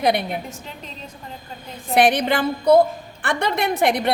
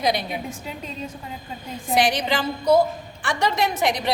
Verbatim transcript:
करेंगे। Distant area से connect करते हैं सेरिब्रम को अदर देन सेरिब्रम